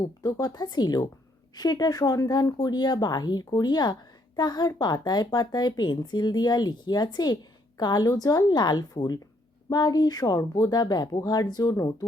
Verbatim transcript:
গুপ্ত কথা ছিল, সেটা সন্ধান করিয়া বাহির করিয়া তাহার পাতায় পাতায় পেন্সিল দিয়া লিখিয়াছে কালো জল লাল ফুল, বাড়ির সর্বদা ব্যবহার্য নতুন